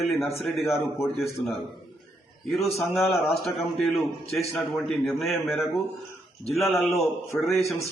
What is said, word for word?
నర్సిరెడ్డి గారు పోటీ చేస్తున్నారు. ఇరు సంఘాల రాష్ట్ర కమిటీలు చేసినటువంటి నిర్ణయం మేరకు జిల్లాలలో ఫెడరేషన్స్